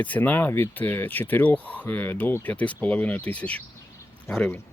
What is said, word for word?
Ціна від чотирьох до п'яти з половиною тисяч гривень.